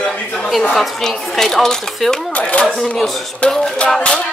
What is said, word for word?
in de categorie ik vergeet alles te filmen, maar ik ga nu Niels' spullen opruimen.